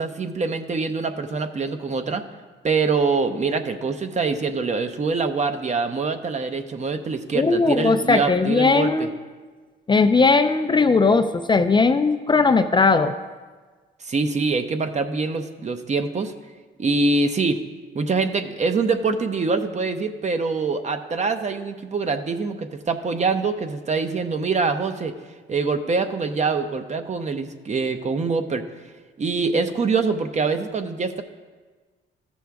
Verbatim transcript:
simplemente viendo una persona peleando con otra, pero mira que el coach está diciéndole, sube la guardia, muévete a la derecha, muévete a la izquierda, tira Uh, o el sea que jab, es tira el golpe. bien, es bien riguroso, o sea, es bien cronometrado. Sí, sí, hay que marcar bien los, los tiempos. Y sí, mucha gente, es un deporte individual, se puede decir, pero atrás hay un equipo grandísimo que te está apoyando, que te está diciendo, mira, José, eh, golpea con el jab, golpea con el, is- eh, con un upper. Y es curioso porque a veces cuando ya está